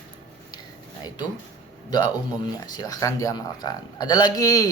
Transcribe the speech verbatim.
Nah itu doa umumnya, silahkan diamalkan. Ada lagi